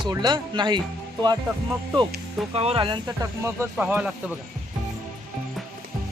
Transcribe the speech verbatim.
सोडलं नाही. तो हा टकमक टोक टोकावर आल्यानंतर टकमकच पाहावं लागतं बघा.